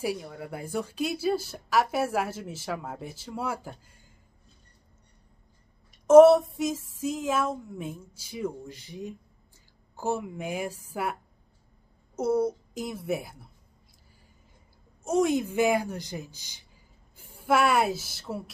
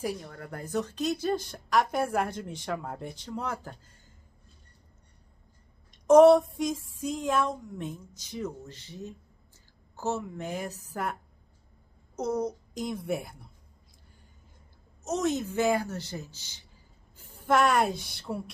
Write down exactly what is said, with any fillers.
Senhora das Orquídeas, apesar de me chamar Beth Mota, oficialmente hoje começa o inverno. O inverno, gente, faz com